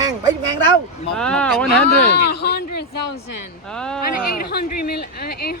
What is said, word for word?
ngàn, bảy mươi ngàn đâu? Một, à, một one hundred. one hundred thousand. Ah. And eight hundred mil, uh, eight